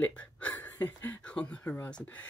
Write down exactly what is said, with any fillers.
blip on the horizon.